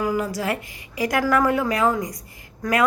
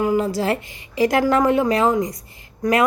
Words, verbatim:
বানানো যায়। এটার নাম হলো মেয়োনিজ।